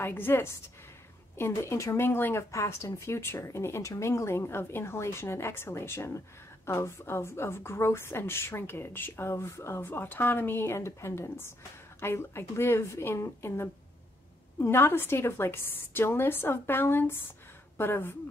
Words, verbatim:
exist in the intermingling of past and future, in the intermingling of inhalation and exhalation, of, of, of growth and shrinkage, of, of autonomy and dependence. I, I live in, in the, not a state of like stillness of balance, but of